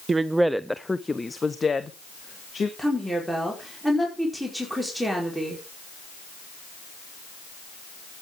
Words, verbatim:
He regretted that Hercules was dead. She Come here, Belle, and let me teach you Christianity.